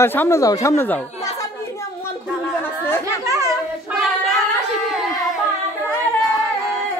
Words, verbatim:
সামনে যাও সামনে যাও